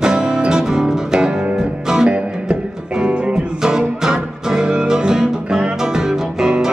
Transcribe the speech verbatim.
(no speech)